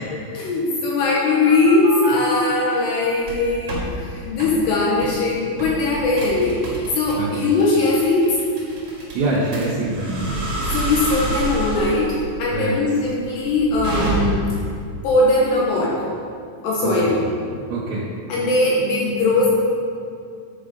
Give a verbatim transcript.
So microgreens are like this garnishing, but they are very healthy. So you know chia seeds? Yeah, chia seeds. So you soak them overnight and then you Right. simply um, pour them in a pot of soil, Okay. Okay. and they they grow